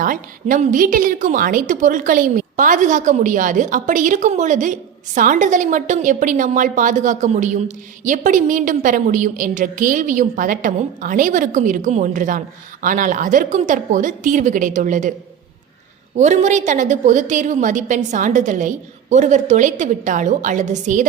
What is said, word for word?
நம் வீட்டில் இருக்கும் அனைத்து பொருட்களையுமே பாதுகாக்க முடியாது. அப்படி இருக்கும் பொழுது சான்றிதழை மட்டும் எப்படி நம்மால் பாதுகாக்க முடியும், எப்படி மீண்டும் பெற முடியும் என்ற கேள்வியும் பதட்டமும் அனைவருக்கும் இருக்கும் ஒன்றுதான். ஆனால் அதற்கும் தற்போது தீர்வு கிடைத்துள்ளது. ஒருமுறை தனது பொதுத் தேர்வு மதிப்பெண் சான்றிதழை ஒருவர் தொலைத்து விட்டாலோ அல்லது சேத